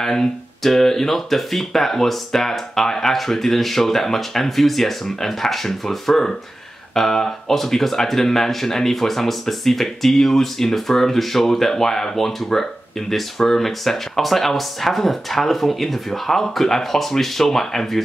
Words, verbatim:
And the, you know, the feedback was that I actually didn't show that much enthusiasm and passion for the firm. Uh, also because I didn't mention any, for example, specific deals in the firm to show that why I want to work in this firm, et cetera. I was like, I was having a telephone interview. How could I possibly show my enthusiasm?